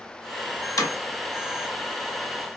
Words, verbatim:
(no speech)